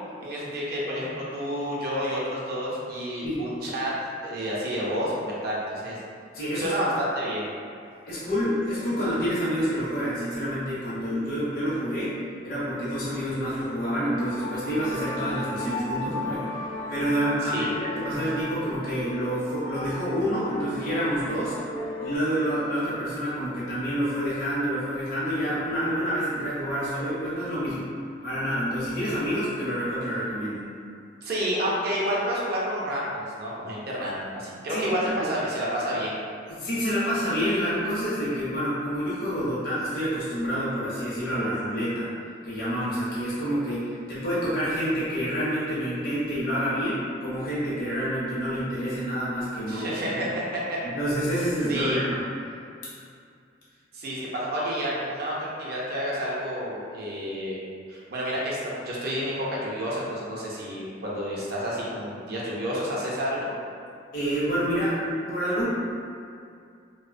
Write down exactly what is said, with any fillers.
En ese sentido que, por ejemplo, tú, yo y otros dos, y un chat eh, así de voz, ¿verdad? Entonces, Sí, eso suena está, bastante bien. es cool, es cool cuando tienes amigos que lo juegan, sinceramente, cuando yo, yo lo jugué, era porque dos amigos más lo jugaban, entonces pues te ibas a hacer todas las misiones juntos, ¿no? Pero a, a Sí, medida que pasaba el tiempo como que lo, fu- lo dejó uno, entonces ya éramos dos, y luego lo- la otra persona como que también lo fue dejando, lo fue dejando, y ya una, una vez entré a jugar solo, y pues no es lo mismo, para nada. Entonces si tienes amigos, te lo recontra recomiendo. sí, aunque igual puedes jugar con randoms, ¿no? Con gente random, así. Creo que igual se Sí, pasa, se la pasa bien. sí, se la pasa bien. La cosa es de que, bueno, como yo juego Dota, estoy acostumbrado, por así decirlo, a la ruleta que llamamos aquí. Es como que te puede tocar gente que realmente lo intente y lo haga bien, como gente que realmente no le interese nada más que no. Entonces ese es el Sí, problema. sí, sí pasa. Oye, ¿y alguna otra actividad que hagas algo? eh, Bueno, mira que esta- yo estoy en época lluviosa, entonces no sé si cuando estás así con días lluviosos haces algo. Eh, bueno, mira, por algún